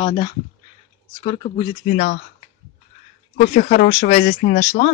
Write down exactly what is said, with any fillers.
Сколько будет вина? Кофе хорошего я здесь не нашла.